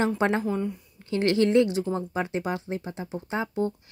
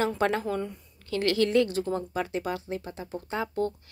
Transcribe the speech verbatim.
ng panahon, hilig-jud ko magparte-parte patapok-tapok.